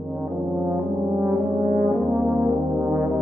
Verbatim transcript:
(no speech)